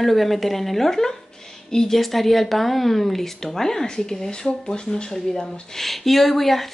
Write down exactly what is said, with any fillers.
Lo voy a meter en el horno y ya estaría el pan listo, ¿vale? Así que de eso pues nos olvidamos. Y hoy voy a